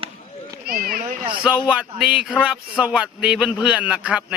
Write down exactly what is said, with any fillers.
สวัสดีครับสวัสดีเพื่อนๆนะครับ